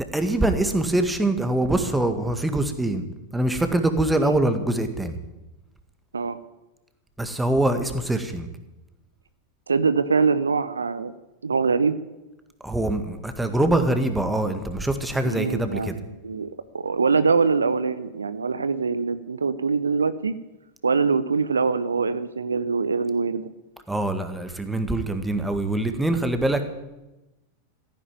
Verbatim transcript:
تقريبا اسمه سيرشنج. هو بص هو هو في جزئين، انا مش فاكر ده الجزء الاول ولا الجزء الثاني، اه بس هو اسمه سيرشنج. تصدق ده فعلا نوع نوع غريب. هو م- تجربة غريبة. اه انت ما شفتش حاجة زي كده قبل كده؟ ولا ده ولا الاولاني يعني، ولا حاجه زي اللي انت قلته لي ده دلوقتي، ولا اللي قلته لي في الاول اللي هو ايفر سنجل وايفر ويل ده. اه لا لا الفيلمين دول جامدين قوي، والاتنين خلي بالك